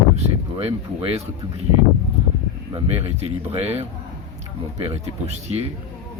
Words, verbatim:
que ces poèmes pourraient être publiés. Ma mère était libraire, mon père était postier,